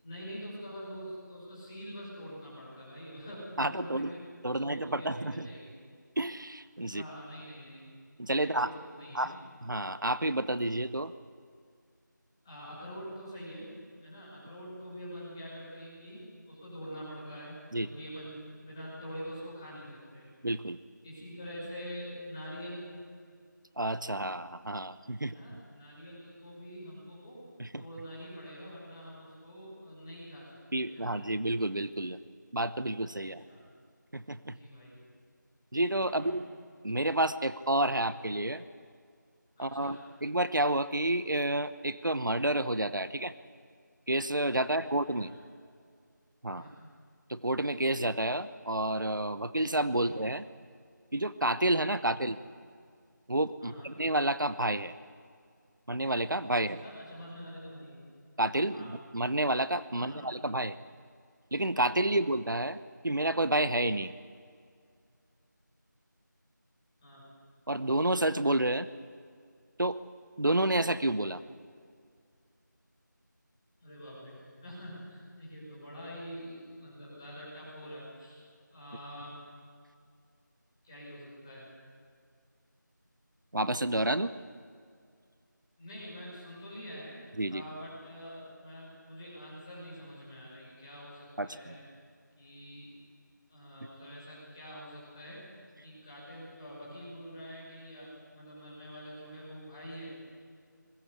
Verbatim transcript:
नहीं उसका बस वो उसको सील बस तोड़ना पड़ता है भाई हाँ, तो तोड़ तोड़ना ही तो पड़ता है। नहीं चाहिए। जी। हाँ, नहीं, नहीं, नहीं। चलिए तो आ आ हाँ, आप ही बता दीजिए तो? अ, अखरोट तो सही है, है ना? अखरोट को भी अपन क्या करते हैं कि उसको तोड़ना पड़ता है, जी। क्योंकि अपन बिना तोड़े तो उसको खा नहीं सकते। बिल्कुल। इसी तरह से नारियल अच्छा, हाँ, हाँ। है ना? नारियल को भी हमको तोड़ना ही पड़ेगा वरना हम उसको अ, नहीं खा पी सकते, है हाँ ना? जी, बिल्कुल, बिल्कुल। बात तो बिल्कुल सही है। हाँ, जी भाई। जी, तो अभी मेरे पास एक और है आपके लिए। अ, अच्छा। एक बार क्या हुआ कि अ, एक मर्डर हो जाता है, ठीक है? केस जाता है कोर्ट में। हाँ, हाँ, तो कोर्ट में केस जाता है और अ, वकील साहब बोलते हैं कि जो कातिल है ना कातिल, वो हाँ। मरने वाला का भाई है, मरने वाले का भाई है। किसका? अच्छा, मरने वाले का भाई है। कातिल हाँ, मरने वाला का मरने हाँ, वाले का भाई है। लेकिन कातिल ये हाँ, बोलता है कि मेरा कोई भाई है ही नहीं, हाँ। और दोनों सच बोल रहे हैं। तो दोनों ने ऐसा क्यों बोला? अरे बाप रे! ये तो बड़ा ही मतलब ज़्यादा टफ हो रहा है। अ, क्या ही हो सकता है? वापस से दोहरा दूं? नहीं, मैं सुन तो लिया है जी, जी। अ, बट मैं मुझे आंसर नहीं समझ में आ रहा है कि क्या हो सकता अच्छा। है कि अ, मतलब ऐसा क्या हो सकता है कि कातिल अ, वकील बोल रहा है कि अ, मतलब मरने वाला जो है वो भाई है